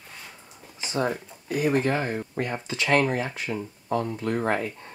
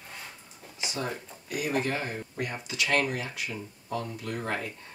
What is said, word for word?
So here we go, we have the Chain Reaction on Blu-ray.